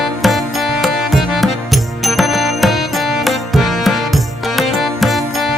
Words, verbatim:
(no speech)